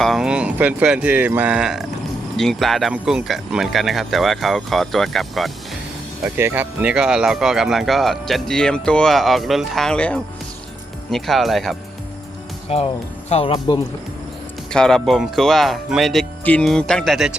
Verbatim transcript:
ของเพื่อนๆที่มายิงปลาดำกุ้งเหมือนกันนะครับแต่ว่าเขาขอตัวกลับก่อนโอเคครับนี่ก็เราก็กำลังก็จะเตรียมตัวออกเดินทางแล้วนี่ข้าวอะไรครับข้าวข้าวรับบมข้าวรับบมคือว่าไม่ได้กินตั้งแต่